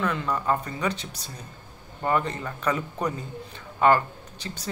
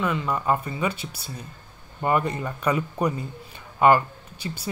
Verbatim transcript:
అన్న ఆ ఫింగర్ చిప్స్ని బాగా ఇలా కలుపుకొని ఆ చిప్స్ని